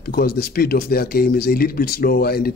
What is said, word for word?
because the speed of their game is a little bit slower and it